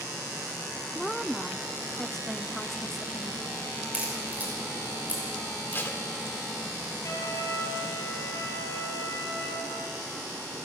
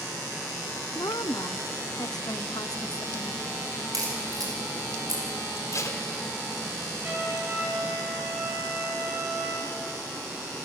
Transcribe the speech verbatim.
Mama, exclaimed Constance suddenly.